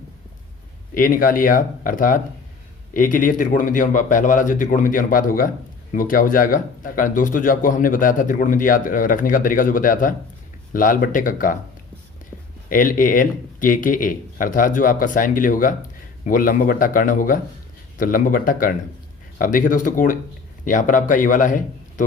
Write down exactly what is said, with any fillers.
ए निकालिए आप, अर्थात ए के लिए त्रिकोणमितीय अनुपात, पहला वाला जो त्रिकोणमितीय अनुपात होगा वो क्या हो जाएगा। दोस्तों जो आपको हमने बताया था त्रिकोणमिति याद रखने का तरीका जो बताया था, लाल बट्टे कक्का एल ए एल के के ए, अर्थात जो आपका साइन के लिए होगा वो लंब बट्टा कर्ण होगा, तो लंब बट्टा कर्ण। अब देखिए दोस्तों कोण यहाँ पर आपका ये वाला है, तो